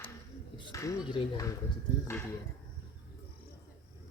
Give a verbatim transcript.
Habis itu giring-giring quantity jadi ya